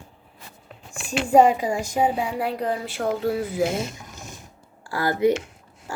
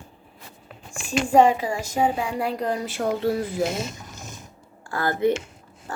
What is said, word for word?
Siz de arkadaşlar benden görmüş olduğunuz üzere abi